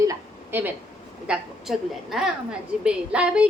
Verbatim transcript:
Evet. Bir dakika, çok güzel. Ha, ama cibe. Labi